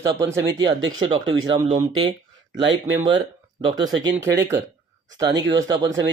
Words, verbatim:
व्यवस्थापन समिती अध्यक्ष डॉक्टर विश्राम Lomte, life member doctor Sachin Khedekar, स्थानिक व्यवस्थापन समिती